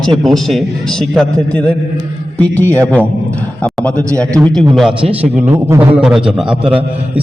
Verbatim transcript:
যে বসে শিক্ষার্থীদের পিটি এবং আমাদের যে অ্যাক্টিভিটিগুলো আছে সেগুলো উপভোগ করার জন্য আপনারা